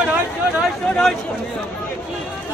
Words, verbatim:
Dur dur dur dur.